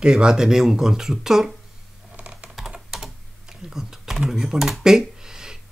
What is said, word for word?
que va a tener un constructor. El constructor le voy a poner P.